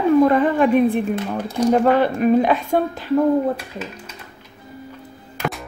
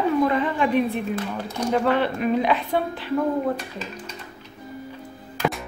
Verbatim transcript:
من موراها غادي نزيد الماء، ولكن دابا من الاحسن طحنوه وهو ثقيل.